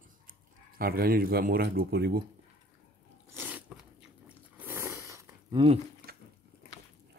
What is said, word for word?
Harganya juga murah, dua puluh ribu. Hmm.